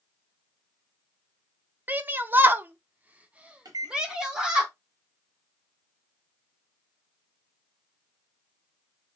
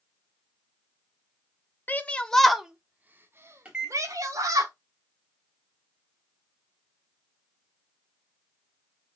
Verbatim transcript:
Leave me alone! Leave me alone!